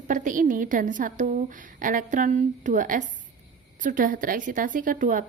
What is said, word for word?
seperti ini dan satu elektron dua S sudah tereksitasi ke dua